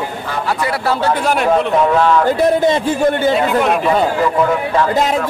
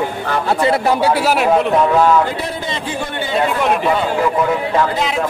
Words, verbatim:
আচ্ছা এটার দামটা একটু জানেন বলুন। এটা এটা একই কোয়ালিটি একই কোয়ালিটি এটা আরেক